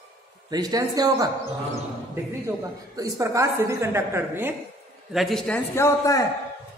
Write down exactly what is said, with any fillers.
Resistance क्या होगा, decrease होगा। तो इस प्रकार सेमीकंडक्टर में रेजिस्टेंस क्या होता है,